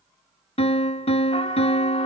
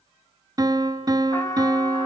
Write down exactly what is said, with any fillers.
(no speech)